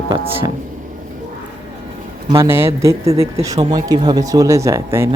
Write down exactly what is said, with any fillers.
পাচ্ছেন। মানে দেখতে দেখতে সময় কিভাবে চলে যায়, তাই না?